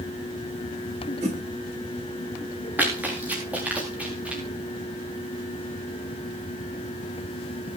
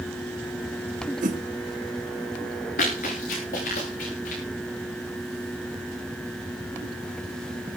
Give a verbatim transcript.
(no speech)